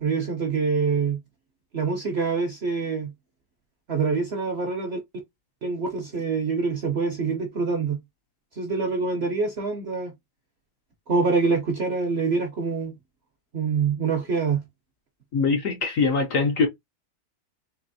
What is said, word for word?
pero yo siento que la música a veces atraviesa las barreras del lenguaje, entonces yo creo que se puede seguir disfrutando. Entonces te la recomendaría esa banda como para que la escucharas, le dieras como un, una ojeada. Me dices que se llama Chancho